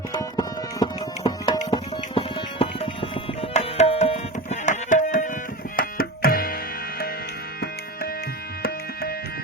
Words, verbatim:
(no speech)